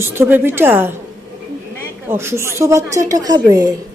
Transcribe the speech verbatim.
অসুস্থ বেবিটা, অসুস্থ বাচ্চাটা খাবে।